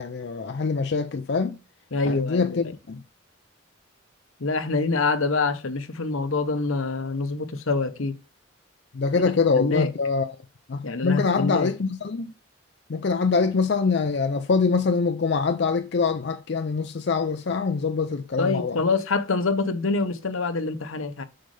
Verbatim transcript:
يعني احل مشاكل، فاهم؟ ايوه يعني الدنيا ايوه بتمشي. ايوه. لا احنا لينا قاعدة بقى عشان نشوف الموضوع ده ن- نظبطه سوا اكيد. ده كده انا كده والله انت. هستناك، يعني انا ممكن اعدي هستناك. عليك مثلا، ممكن اعدي عليك مثلا، يعني انا فاضي مثلا يوم الجمعة، اعدي عليك كده اقعد معاك يعني نص ساعة ولا ساعة ونظبط الكلام مع طيب بعض. خلاص، حتى نظبط الدنيا ونستنى بعد الامتحانات.